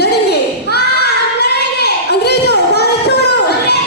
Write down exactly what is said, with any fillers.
लड़ेंगे। हाँ, हम लड़ेंगे। अंग्रेजों